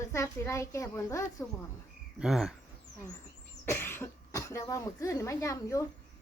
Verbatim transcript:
ทราบสิไรแก่บนเบิร์ดสมองอ่าแต่ว่าเมื่อคืนนี่มันย่ำอยู่